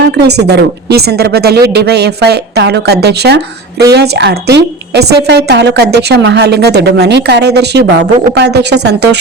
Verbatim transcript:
ಆಗ್ರಹಿಸಿದರು. ಈ ಸಂದರ್ಭದಲ್ಲಿ ಡಿವೈಎಫ್ಐ ತಾಲೂಕು ಅಧ್ಯಕ್ಷ ರಿಯಾಜ್ ಆರ್ತಿ, ಎಸ್ಎಫ್ಐ ತಾಲೂಕು ಅಧ್ಯಕ್ಷ ಮಹಾಲಿಂಗ ದೊಡ್ಡಮನಿ, ಕಾರ್ಯದರ್ಶಿ ಬಾಬು, ಉಪಾಧ್ಯಕ್ಷ ಸಂತೋಷ್